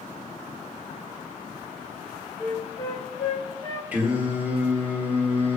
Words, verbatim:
Do